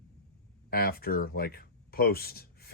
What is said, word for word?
after, like, post